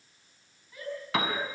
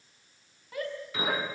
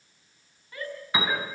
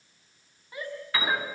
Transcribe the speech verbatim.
(no speech)